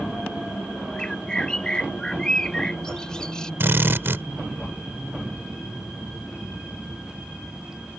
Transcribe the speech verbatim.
(no speech)